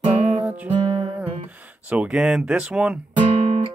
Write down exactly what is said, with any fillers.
So again, this one